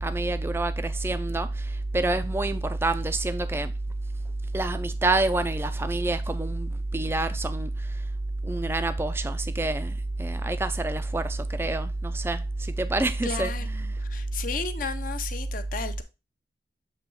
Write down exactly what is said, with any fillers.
a medida que uno va creciendo, pero es muy importante. Siento que las amistades, bueno, y la familia es como un pilar, son un gran apoyo, así que eh, hay que hacer el esfuerzo, creo, no sé si te parece. Claro. Sí, no, no, sí, total,